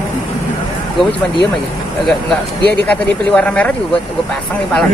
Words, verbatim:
Gue cuma diem aja. Agak, enggak, dia dikata dia pilih warna merah juga gue gue pasang di malam.